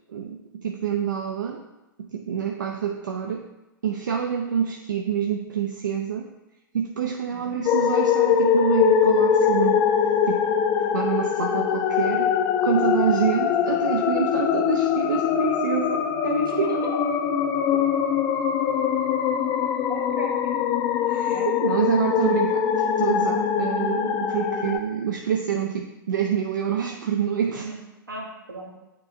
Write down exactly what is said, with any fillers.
tipo, vendá-la, tipo, né, para arredar, enfiá-la dentro de um vestido, mesmo de princesa, e depois, quando ela abrisse os olhos, estava tipo no meio do palácio, né? Tipo, lá numa sala qualquer, com toda a gente, até as podíamos estar todas vestidas de princesa. Era incrível. Não, mas agora estou a brincar, estou a usar, uh, porque os preços eram tipo dez mil euros por noite. Ah, pronto.